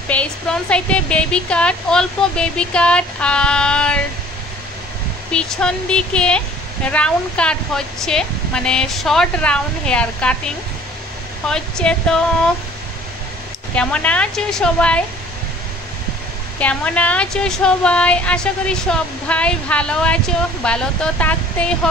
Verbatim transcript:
Page front সাইডে baby কাট, অল্প baby কাট, আর পিছন দিকে রাউন্ড কাট হচ্ছে, মানে শর্ট রাউন্ড হেয়ার কাটিং হচ্ছে। তো কেমন আছো সবাই, কেমন আছো সবাই? আশা করি সবাই ভালো আছো, ভালো তো থাকতেই হবে।